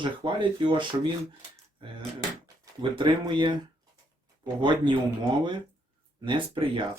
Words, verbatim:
Дуже хвалять його, що він е, витримує погодні умови несприятливі.